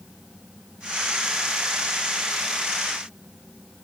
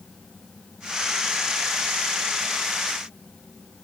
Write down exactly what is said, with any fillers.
(no speech)